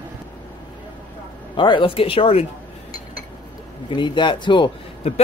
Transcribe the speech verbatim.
All right, let's get sharded. You're gonna need that tool.